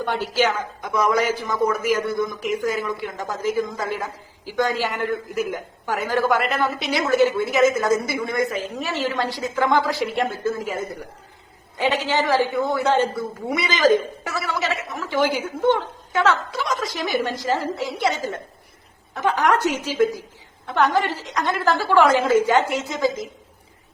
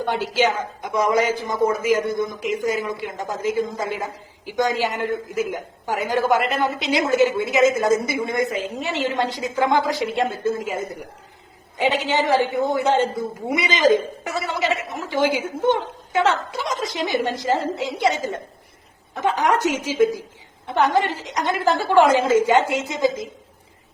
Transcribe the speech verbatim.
പഠിക്കുകയാണ്. അപ്പൊ അവളെ ചുമ്മാ കോടതി അത് ഇതൊന്നും കേസ് കാര്യങ്ങളൊക്കെ ഉണ്ട്. അപ്പൊ അതിലേക്കൊന്നും തള്ളിയിടാൻ ഇപ്പൊ എനിക്ക് അങ്ങനെ ഒരു ഇതില്ല. പറയുന്നവരൊക്കെ പറയട്ടെ എന്ന് പറഞ്ഞ് പിന്നെയും പുള്ളിക്കാരി പോയി. എനിക്കറിയത്തില്ല അത് എന്ത് യൂണിവേഴ്സാണ്, എങ്ങനെ ഈ ഒരു മനുഷ്യന് ഇത്രമാത്രം ക്ഷമിക്കാൻ പറ്റുമെന്ന് എനിക്കറിയത്തില്ല. ഇടയ്ക്ക് ഞാനും അറിയിക്കും, ഓ ഇതാരെന്തു ഭൂമിയിലേ വരും ഇതൊക്കെ നമുക്ക് ഇടയ്ക്ക് നമ്മൾ ചോദിക്കും എന്തുവാണ്, കാരണം അത്രമാത്രം ക്ഷമ ഒരു മനുഷ്യനാണ്, എനിക്കറിയത്തില്ല. അപ്പൊ ആ ചേച്ചിയെ പറ്റി, അപ്പൊ അങ്ങനെ ഒരു അങ്ങനെ ഒരു തങ്കക്കൂടമാണ് ഞങ്ങൾ ചേച്ചി. ആ ചേച്ചിയെ പറ്റി